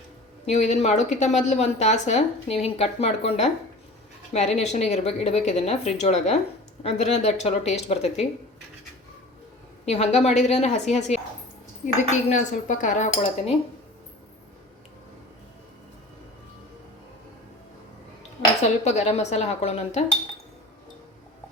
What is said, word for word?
ನೀವು ಇದನ್ನು ಮಾಡೋಕ್ಕಿಂತ ಮೊದಲು ಒಂದು ತಾಸು ನೀವು ಹಿಂಗೆ ಕಟ್ ಮಾಡ್ಕೊಂಡು ಮ್ಯಾರಿನೇಷನಿಗೆ ಇರ್ಬೇಕು ಇಡಬೇಕು ಇದನ್ನು ಫ್ರಿಜ್ ಒಳಗೆ, ಅಂದ್ರೆ ಅದು ಚಲೋ ಟೇಸ್ಟ್ ಬರ್ತೈತಿ. ನೀವು ಹಂಗೆ ಮಾಡಿದ್ರೆ ಅಂದ್ರೆ ಹಸಿ ಹಸಿ. ಇದಕ್ಕೆ ಈಗ ನಾನು ಸ್ವಲ್ಪ ಖಾರ ಹಾಕ್ಕೊಳತ್ತೀನಿ, ಒಂದು ಸ್ವಲ್ಪ ಗರಂ ಮಸಾಲ ಹಾಕೊಳ್ಳೋಣಂತ.